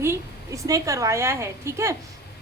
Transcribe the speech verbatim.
ही इसने करवाया है, ठीक है।